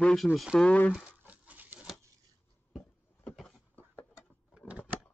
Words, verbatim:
place in the store.